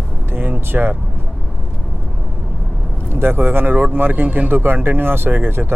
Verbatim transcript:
তিন চার। দেখো এখানে রোড মার্কিং কিন্তু কন্টিনিউয়াস হয়ে গেছে।